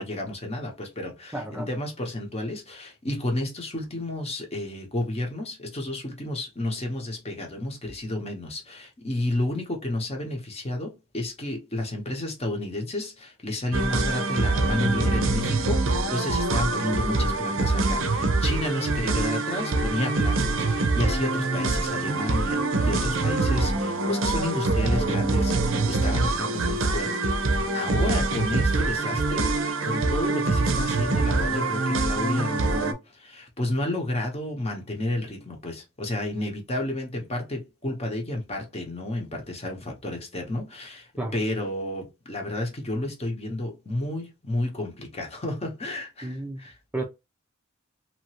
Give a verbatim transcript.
llegamos a nada, pues, pero Claro, en claro. temas porcentuales, y con estos últimos eh, gobiernos, estos dos últimos, nos hemos despegado, hemos crecido menos. Y lo único que nos ha beneficiado es que las empresas estadounidenses les salió más barato la mano de obra en México, entonces estaban poniendo muchas plantas acá. China no se quería quedar atrás, ponía plantas. Y así otros países, Alemania y otros países, pues que son industriales grandes, estaban entrando muy fuerte. Ahora, con este desastre, con todo lo que se está haciendo, la verdad, yo creo que Claudia no, pues no ha logrado mantener el ritmo, pues. O sea, inevitablemente, en parte culpa de ella, en parte no, en parte es un factor externo, Claro. pero la verdad es que yo lo estoy viendo muy, muy complicado. Mm, Pero